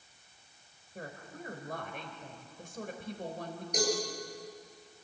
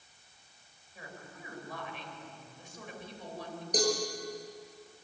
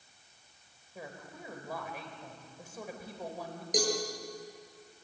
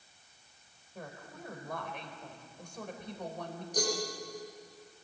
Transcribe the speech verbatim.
They're a queer lot, ain't they? The sort of people one meets